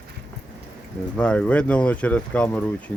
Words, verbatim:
Не знаю, видно воно через камеру чи ні.